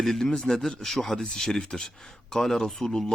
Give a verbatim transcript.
Delilimiz nedir? Şu hadis-i şeriftir. Kâle Resulullah